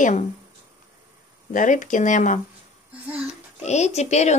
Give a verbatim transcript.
М. До рыбки Немо. И теперь у